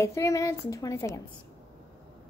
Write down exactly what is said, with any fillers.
Three minutes and twenty seconds.